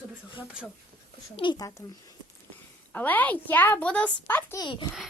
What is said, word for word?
Пішов, пішов, пішов. Мій тато. Але я буду спадки.